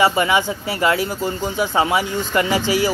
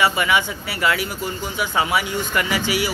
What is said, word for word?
आप बना सकते हैं। गाड़ी में कौन कौन सा सामान यूज़ करना चाहिए